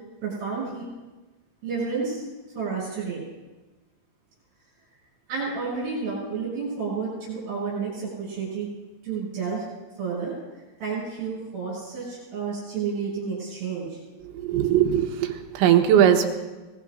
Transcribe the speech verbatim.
profound deliverance for us today. I'm already lo- looking forward to our next opportunity to delve further. Thank you for such a stimulating exchange. Thank you as